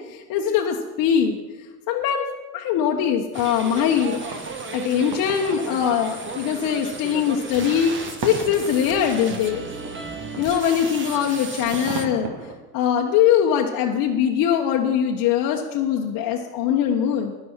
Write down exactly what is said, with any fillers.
instead of a speed. Sometimes I notice uh, my attention, uh, you can say, staying steady, which is rare these days. You know, when you think about your channel, uh, do you watch every video or do you just choose based on your mood?